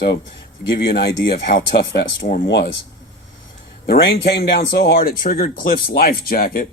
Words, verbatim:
So to give you an idea of how tough that storm was. The rain came down so hard it triggered Cliff's life jacket.